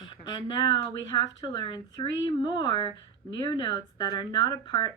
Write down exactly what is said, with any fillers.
Okay. And now we have to learn three more new notes that are not a part